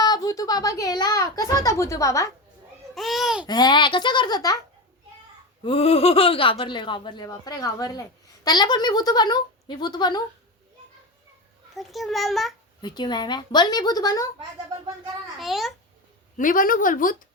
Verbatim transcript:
भूतू बाबा गेला. कसा होता भूतू बाबा? कसं करत होता? घाबरले घाबरले बापरे घाबरले. त्याला पण मी भूतू बनू मी भूतू बनू बोल मी भूत बनू मी बनू बोल भूत